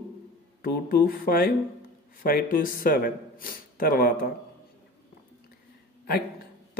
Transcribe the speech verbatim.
Two two five, five two seven. తర్వాత